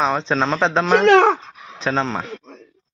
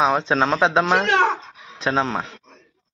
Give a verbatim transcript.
చిన్నమ్మ పెద్దమ్మ? చిన్నమ్మ.